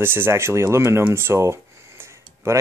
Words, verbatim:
This is actually aluminum, so